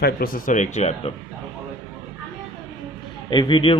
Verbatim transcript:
Five processor একটি laptop. এই ভিডিওর